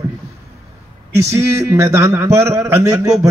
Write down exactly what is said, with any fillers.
इसी मैदान पर अनेकों